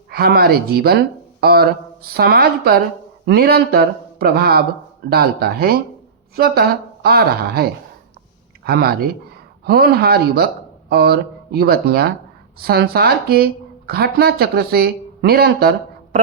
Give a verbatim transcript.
हमारे जीवन और समाज पर निरंतर प्रभाव डालता है, स्वतः आ रहा है। हमारे होनहार युवक और युवतियां संसार के घटना चक्र से निरंतर